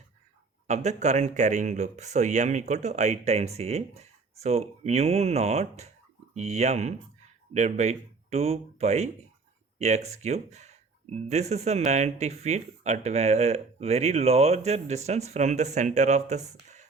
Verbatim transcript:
of the current carrying loop. So M equal to I times A. So mu naught M divided by two pi x cube. This is a magnetic field at a very larger distance from the center of the